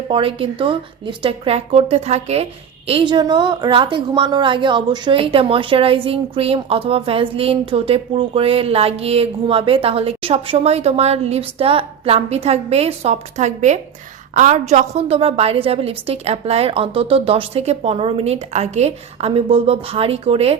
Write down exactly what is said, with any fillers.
পরে কিন্তু লিপসটা ক্র্যাক করতে থাকে। এই জন্য রাতে ঘুমানোর আগে অবশ্যই একটা ময়শ্চারাইজিং ক্রিম অথবা ভ্যাসলিন ঠোঁটে পুরো করে লাগিয়ে ঘুমাবে, তাহলে সবসময় তোমার লিপসটা প্লাম্পি থাকবে, সফট থাকবে। আর যখন তোমরা বাইরে যাবে লিপস্টিক অ্যাপ্লাইয়ের অন্তত দশ থেকে পনেরো মিনিট আগে আমি বলবো ভারী করে